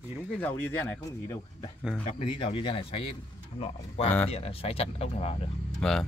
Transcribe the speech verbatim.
Thì đúng cái dầu diesel này không gì đâu. Đây, ừ. Đọc cái tí dầu diesel này xoáy nọ qua à. Cái điện này xoáy chặt ốc này vào được. Vâng.